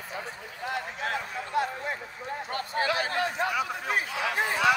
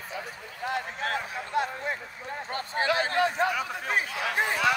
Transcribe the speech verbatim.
Guys, we got to come back quick.